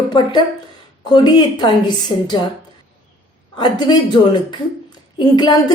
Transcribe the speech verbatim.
கொடியை தாங்கி சென்றார். அதுவே ஜோனுக்கு இங்கிலாந்து